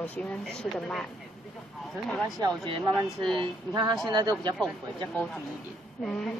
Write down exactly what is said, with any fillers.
因为吃得慢。可是没关系啊，我觉得慢慢吃，你看它现在都比较碰腿，比较勾住一点。嗯。